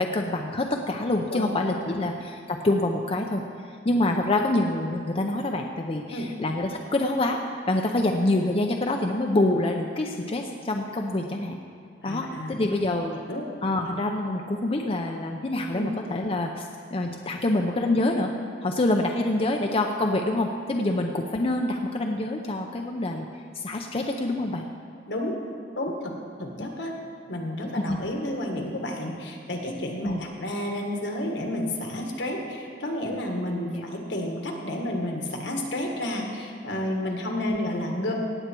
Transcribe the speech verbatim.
Phải cân bằng hết tất cả luôn, chứ hông phải là chỉ là tập trung vào một cái thôi. Nhưng mà thật ra có nhiều người người ta nói đó bạn, tại vì Ừm. là người ta thích cái đó quá và người ta phải dành nhiều thời gian cho cái đó thì nó mới bù lại được cái stress trong công việc chẳng hạn. Đó, thế thì bây À, giờ, hiểu. ờ, thành ra nên mình cũng không biết là làm thế nào để mà có thể là, ờ, đặt cho mình một cái ranh giới nữa. Hồi xưa là mình đặt cái ranh giới để cho công việc, đúng hông? Thế bây giờ mình cũng phải nên đặt một cái ranh giới cho cái vấn đề xả stress đó chứ, đúng hông bạn? Đúng, đúng, thực thực chất á, mình rất là Ừm, đồng ý ừm. với quan điểm của bạn về cái chuyện mà Ừm. đặt ra ranh giới để mình xả stress. Có nghĩa là mình Yeah. phải tìm cách để mình mình xả stress ra, ờ, mình hông nên, gọi là, gom